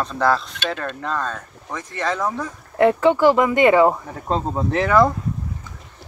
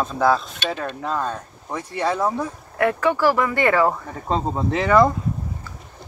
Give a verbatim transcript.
We gaan vandaag verder naar, hoe heet die eilanden? Uh, Coco Bandero. Naar de Coco Bandero.